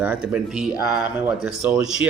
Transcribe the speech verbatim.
นะจะเป็น พี อาร์ ไม่ว่าจะโซเชียล